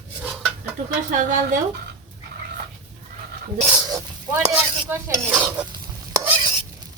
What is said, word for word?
একটু কষা জাল দেও পরে একটু কষে নেব